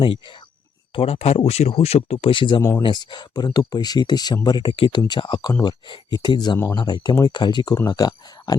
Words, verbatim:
नाही, थोडाफार उशीर होऊ शकतो पैसे जमा होण्यास, परंतु पैसे इथे शंभर टक्के तुमच्या अकाउंटवर इथे जमा होणार आहे. त्यामुळे काळजी करू नका. आणि